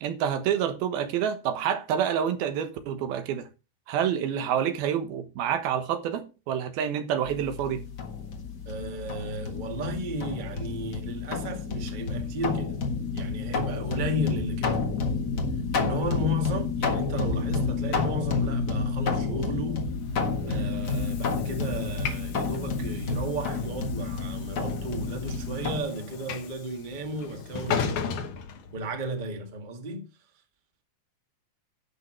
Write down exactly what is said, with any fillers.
انت هتقدر تبقى كده؟ طب حتى بقى لو انت قدرت تبقى كده، هل اللي حواليك هيبقوا معاك على الخط ده، ولا هتلاقي ان انت الوحيد اللي فاضي؟ أه والله يعني للأسف مش هيبقى كتير كده، يعني هيبقى قليل اللي كده. ان هو المعظم، يعني انت لو لاحظت هتلاقي المعظم لا بقى خلص شغله، آه بعد كده يا دوبك يروح يقعد مع مراته وولاده شويه، ده كده ولاده يناموا وبعد كده والعجله دايره، فاهم قصدي؟